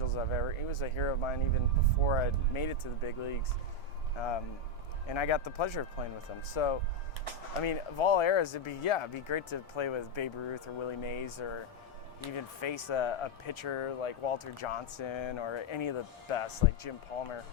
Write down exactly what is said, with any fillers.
I've ever, he was a hero of mine even before I made it to the big leagues, um, and I got the pleasure of playing with him. So, I mean, of all eras, it'd be yeah, it'd be great to play with Babe Ruth or Willie Mays, or even face a, a pitcher like Walter Johnson or any of the best like Jim Palmer.